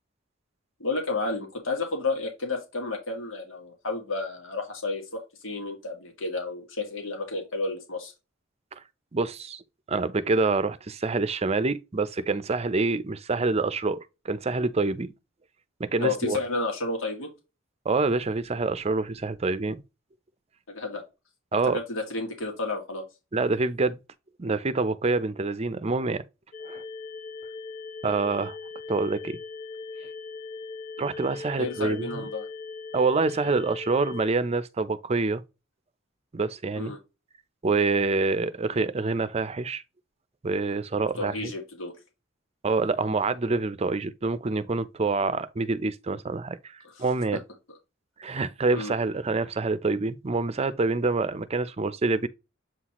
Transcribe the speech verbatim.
بقول لك يا معلم، كنت عايز اخد رايك كده في كام مكان لو حابب اروح اصيف. رحت فين انت قبل كده وشايف ايه الاماكن الحلوه اللي في مصر؟ بص، انا قبل كده رحت الساحل الشمالي، بس كان ساحل ايه؟ مش ساحل الاشرار، كان ساحل الطيبين. مكان هو في اسمه فعلا اشرار وطيبين؟ اه يا باشا، في ساحل اشرار وفي ساحل طيبين. يا جدع، اه. افتكرت ده ترند كده طالع وخلاص. لا، ده في بجد. ده في طبقية بنت لذينه، المهم يعني. آه كنت اقول لك ايه؟ رحت بقى ساحل ايه الفرق الطيبين. بينهم بقى؟ اه والله ساحل الاشرار مليان ناس طبقية، بس يعني امم وغنى فاحش وثراء بتوع فاحش. ايجيبت دول؟ اه لا، هم عدوا ليفل بتوع ايجيبت، دول ممكن يكونوا بتوع ميدل ايست مثلا ولا حاجة. المهم يعني، خلينا في امم ساحل خلينا في ساحل الطيبين. المهم ساحل الطيبين ده م- مكان اسمه مرسيليا بيت.